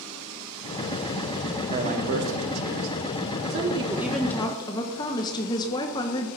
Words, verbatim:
Caroline burst into tears. Some people even talked of a promise to his wife on her